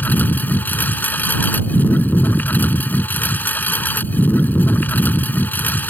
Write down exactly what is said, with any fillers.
(no speech)